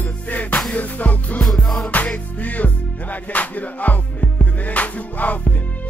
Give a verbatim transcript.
Cause that feels so good on them X bills. And I can't get her off me, cause it ain't too often.